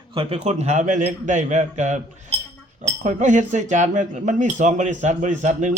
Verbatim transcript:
ข่อยไปค้นหาแม่เหล็กได้แม่ก็ข่อยไปเฮ็ดใส่จานแม่มันมีสองบริษัทบริษัทนึง